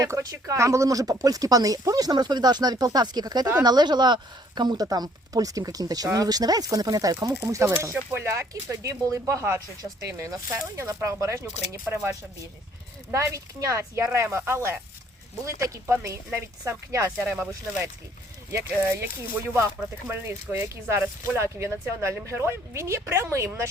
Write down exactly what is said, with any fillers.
Почекай. Там були, може, польські пани. Пам'ятаєш, нам розповідала, що навіть полтавська какая-то належала кому-то там, польським каким-то, чи не Вишневецьку, не пам'ятаю, кому, комусь належала. Тому що поляки тоді були багатшою частиною населення на правобережній Україні, переважна більшість. Навіть князь Ярема, але були такі пани, навіть сам князь Ярема Вишневецький, як, який воював проти Хмельницького, який зараз поляків є національним героєм, він є прямим